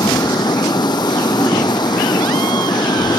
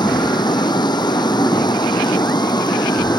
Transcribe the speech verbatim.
(no speech)